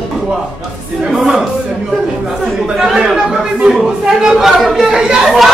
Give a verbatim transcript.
Maman, c'est mieux.